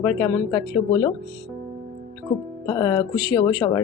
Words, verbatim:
আবার কেমন কাটলো বলো, খুব খুশি হব সবার।